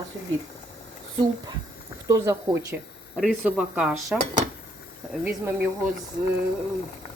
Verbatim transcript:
Собі суп, хто захоче, рисова каша. Візьмемо його з